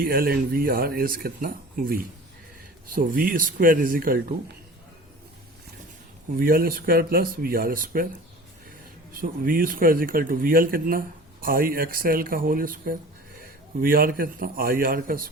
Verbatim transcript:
L and V are is कितना V. So V square is equal to V L square plus V R square. So V square is equal to V L कितना I X L का whole square, V R कितना I R का